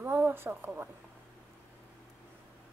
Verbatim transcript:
Vamos a jugar.